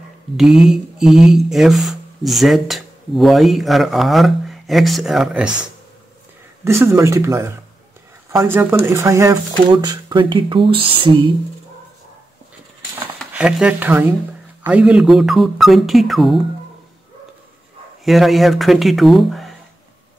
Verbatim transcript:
D, E, F, Z, Y or R, X or S. This is multiplier. For example, if I have code twenty-two C, at that time I will go to twenty-two. Here I have twenty-two.